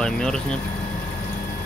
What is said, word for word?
Мерзнет.